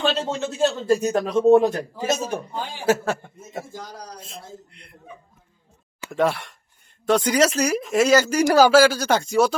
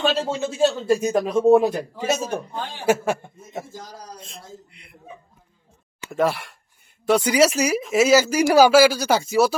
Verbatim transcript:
ওখানে অন্যদিকে দেখতে দিতাম না, খুব বলো যান, ঠিক আছে তো? তো সিরিয়াসলি এই একদিন আমরা এটা যে থাকছি অত